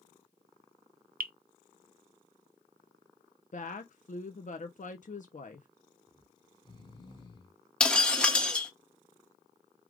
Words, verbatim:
Back flew the butterfly to his wife.